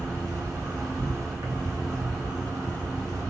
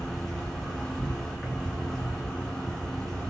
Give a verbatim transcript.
(no speech)